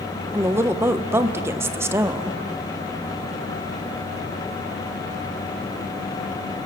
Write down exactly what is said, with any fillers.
and the little boat bumped against the stone.